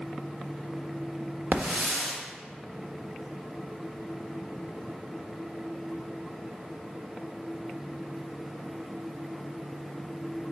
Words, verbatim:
(no speech)